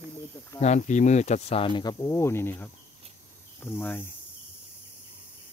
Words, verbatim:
งานฝีมือจัดสรรนี่ครับโอ้นี่นี่ครับต้นไม้